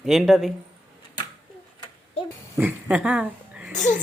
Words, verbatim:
ఏంటది?